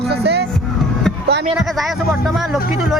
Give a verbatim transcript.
আছে তো আমি এনেকৈ যাই আছোঁ বৰ্তমান লক্ষীটো লৈ